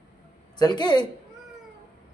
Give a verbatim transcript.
चल के